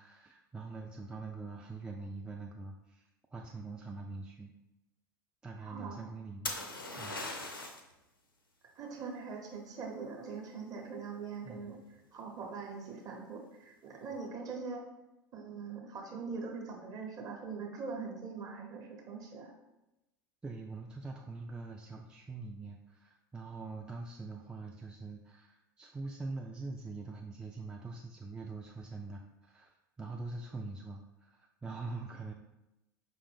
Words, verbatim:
然后呢走到那个很远的一个那个花城广场那边去，大概两三公里吧。那听着还是挺惬意的，这个晨在珠江边跟好伙伴一起散步。那那你跟这些嗯好兄弟都是怎么认识的？是你们住得很近吗？还是是同学？对，我们住在同一个小区里面，然后当时的话就是出生的日子也都很接近吧，都是九月多出生的，然后都是处女座，然后可能